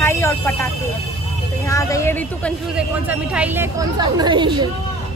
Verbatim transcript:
मिठाई और पटाखे। तो यहाँ आ जाइए। रितु कंफ्यूज है कौन सा मिठाई ले कौन सा नहीं ले।